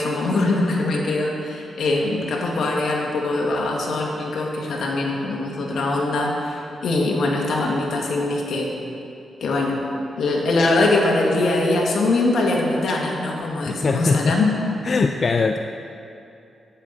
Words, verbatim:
como con lo que me quedo. Eh, capaz puedo agregar un poco de babasónicos, que ya también es otra onda. Y bueno, estas banditas indies que, que bueno, la, la verdad que para el día a día son bien palermitanas, ¿no? Como decimos acá. Claro.